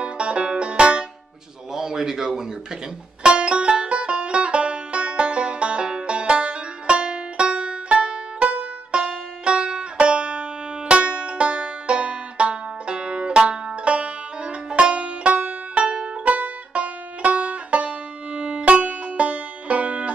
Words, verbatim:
which is a long way to go when you're picking.